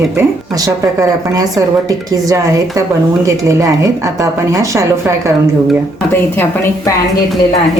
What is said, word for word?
घेते। अशा प्रकारे आपण ह्या सर्व टिक्कीज ज्या आहेत त्या बनवून घेतलेल्या आहेत। आता आपण ह्या शॅलो फ्राय करून घेऊया। आता इथे आपण एक पॅन घेतलेला आहे